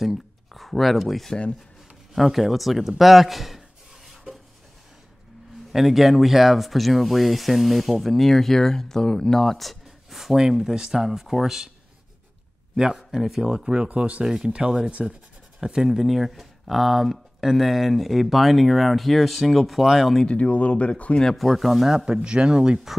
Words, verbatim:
incredibly thin. Okay, let's look at the back. And again, we have presumably a thin maple veneer here, though not flamed this time, of course. Yep, and if you look real close there, you can tell that it's a, a thin veneer. Um, and then a binding around here, single ply. I'll need to do a little bit of cleanup work on that, but generally pretty